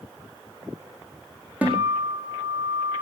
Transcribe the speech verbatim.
(no speech)